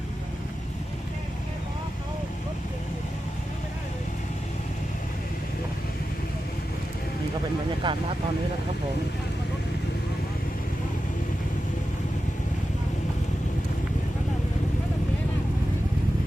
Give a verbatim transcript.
นี่ก็เป็นบรรยากาศณตอนนี้นะครับผม